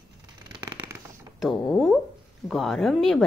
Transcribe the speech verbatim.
तो गौरव ने